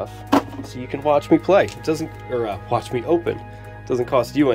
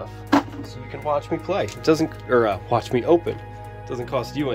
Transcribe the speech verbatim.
so you can watch me play. It doesn't, or uh, watch me open. It doesn't cost you